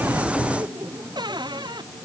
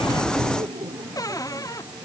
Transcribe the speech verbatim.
(no speech)